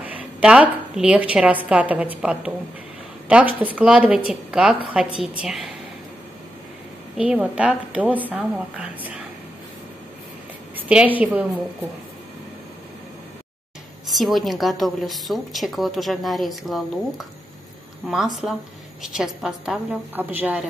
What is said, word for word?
Так легче раскатывать потом. Так что складывайте как хотите. И вот так до самого конца. Встряхиваю муку. Сегодня готовлю супчик. Вот уже нарезала лук, масло. Сейчас поставлю, обжарю.